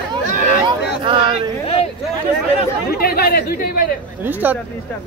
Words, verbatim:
দুইটাই বাইরে দুইটাই বাইরে রিস্টার্ট